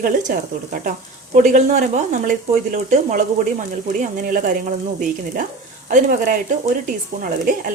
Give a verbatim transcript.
ചേർത്ത് കൊടുക്കാം കേട്ടോ. പൊടികൾ എന്ന് പറയുമ്പോൾ നമ്മളിപ്പോൾ ഇതിലോട്ട് മുളക് പൊടി, മഞ്ഞൾപ്പൊടി അങ്ങനെയുള്ള കാര്യങ്ങളൊന്നും ഉപയോഗിക്കുന്നില്ല. അതിന് പകരമായിട്ട് ഒരു ടീസ്പൂൺ അളവിൽ